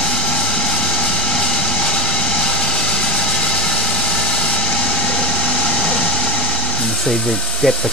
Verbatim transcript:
Mình xây dựng kết